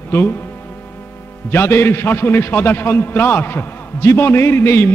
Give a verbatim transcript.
তো যাদের শাসনে সদা সন্ত্রাস, জীবনের নেই